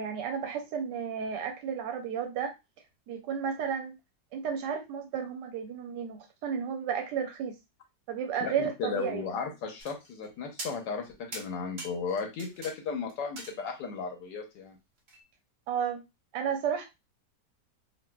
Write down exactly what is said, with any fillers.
يعني أنا باحس إن أكل العربيات ده بيكون مثلًا أنت مش عارف مصدر هُم جايبينه منين، وخصوصًا إن هو بيبقى أكل رخيص، فبيبقى لأ، غير أنتِ الطبيعي. لو عارفة الشخص ذات نفسه هتعرفي تاكلي من عنده، وأكيد كده، كده المطاعم بتبقى أحلى من العربيات يعني. آه، أنا صراحة